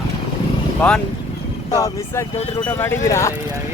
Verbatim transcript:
Pavan miss ಆಗಿ ಚೌಟ್ರಿ ಊಟ ಮಾಡಿದ್ದೀರಾ?